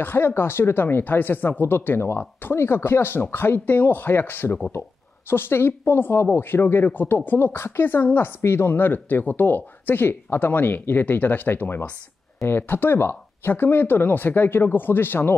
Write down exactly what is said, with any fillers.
速く走るために大切なことっていうのは、とにかく手足の回転を速くすること。そして一歩の歩幅を広げること。この掛け算がスピードになるっていうことを、ぜひ頭に入れていただきたいと思います。えー、例えば、ひゃくメートルの世界記録保持者の